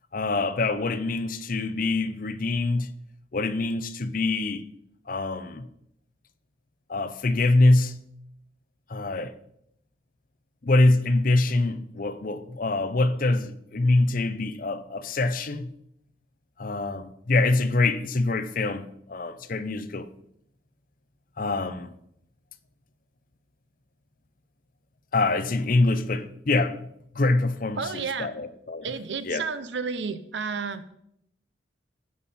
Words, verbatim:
uh, about what it means to be redeemed, what it means to be um, uh, forgiveness, uh, what is ambition, what what uh, what does it mean to be uh, obsession. Um, yeah, it's a great it's a great film. Uh, it's a great musical. Um, uh, it's in English, but yeah, great Oh performances. yeah, That, it it yeah. sounds really uh